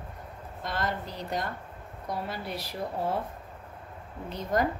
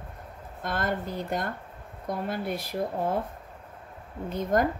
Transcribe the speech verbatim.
R be the common ratio of given